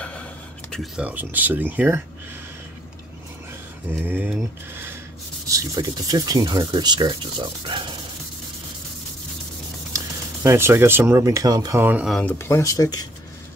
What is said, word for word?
two thousand sitting here. And let's see if I get the fifteen hundred grit scratches out. Alright, so I got some rubbing compound on the plastic.